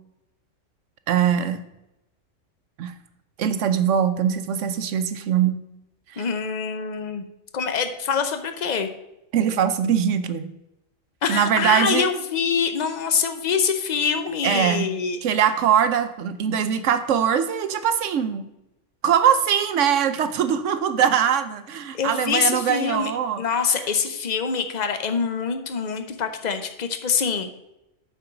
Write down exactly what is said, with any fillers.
é, Ele Está de Volta. Não sei se você assistiu esse filme. Hum, como é- fala sobre o quê? Ele fala sobre Hitler. Que na Ai, verdade eu vi! Nossa, eu vi esse é que filme! ele acorda em dois mil e quatorze e tipo assim, como assim, né? Tá tudo mudado. A Eu vi Alemanha esse não filme. ganhou. Nossa, esse filme, cara, é muito, muito impactante. Porque, tipo assim.